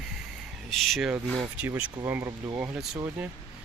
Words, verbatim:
Ще одну автівочку вам роблю огляд сьогодні.